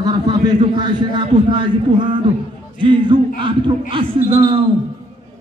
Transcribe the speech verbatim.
Agora foi a vez do Caio chegar por trás, empurrando. Diz o árbitro, acisão.